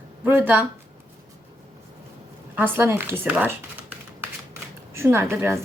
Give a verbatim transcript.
Burada aslan etkisi var. Şunlar da biraz